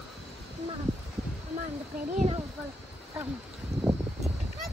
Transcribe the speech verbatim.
அம்மா அம்மா அந்த பெரிய